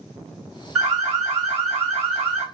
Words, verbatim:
(no speech)